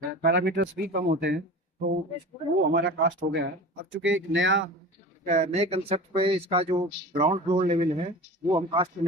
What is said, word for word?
Parameters भी कम होते हैं, तो वो हमारा कास्ट हो गया है। अब चूंकि एक नया नए कंसेप्ट पे इसका जो ग्राउंड फ्लोर लेवल है वो हम कास्ट